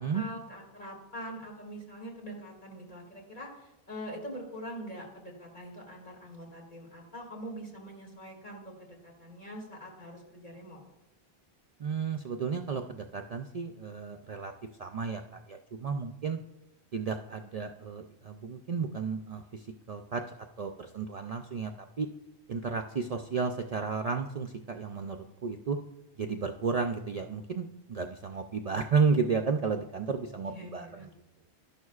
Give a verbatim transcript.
Mmm. apa, keakraban, atau misalnya kedekatan gitu lah. Kira-kira, eee, itu berkurang nggak kedekatan itu antar anggota tim? Atau kamu bisa menyesuaikan tuh kedekatannya saat harus kerja remote? Mmm, sebetulnya kalau kedekatan sih, eee, relatif sama ya, Kak, ya. Cuma mungkin tidak ada, eee eee, mungkin bukan, eee, physical touch atau bersentuhan langsung ya, tapi interaksi sosial secara langsung sih, Kak, yang menurutku itu jadi berkurang gitu ya. Mungkin nggak bisa ngopi bareng gitu ya kan, kalau di kantor bisa ngopi Iya, iya. bareng gitu.